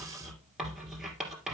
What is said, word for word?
(no speech)